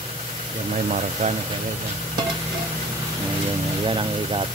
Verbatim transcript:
Yan, may marka na talaga. Ngayon, yan ang ikat.